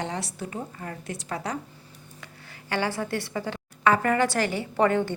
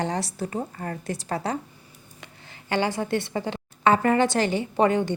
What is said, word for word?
এলাচ দুটো আর তেজপাতা, এলাচ আর তেজপাতা আপনারা চাইলে পরেও দিতে